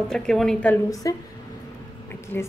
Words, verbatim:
Otra qué bonita luce. Aquí les